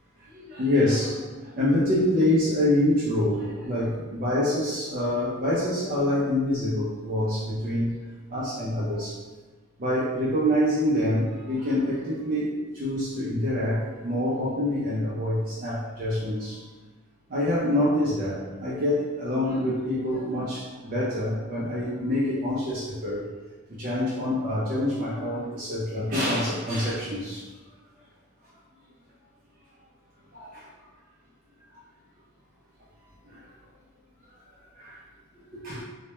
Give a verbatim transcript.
Yes, empathy plays a huge role. Like biases, uh, biases are like invisible walls between us and others. By recognizing them, we can actively choose to interact more openly and avoid snap judgments. I have noticed that I get along with people much better when I make a conscious effort to challenge on uh, challenge my own percep- uh, preconceptions.